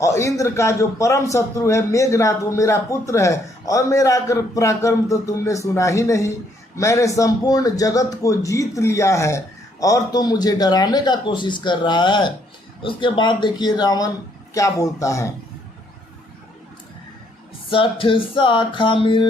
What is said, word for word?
और इंद्र का जो परम शत्रु है मेघनाथ वो मेरा पुत्र है, और मेरा पराक्रम तो तुमने सुना ही नहीं। मैंने संपूर्ण जगत को जीत लिया है और तुम मुझे डराने का कोशिश कर रहा है। उसके बाद देखिए रावण क्या बोलता है। सठ शाखा मिल